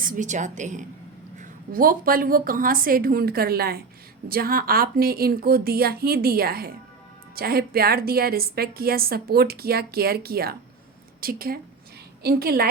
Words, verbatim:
भी चाहते हैं। वो पल वो कहाँ से ढूंढ कर लाएं जहाँ आपने इनको दिया ही दिया है, चाहे प्यार दिया, रिस्पेक्ट किया, सपोर्ट किया, केयर किया, ठीक है। इनके लाइफ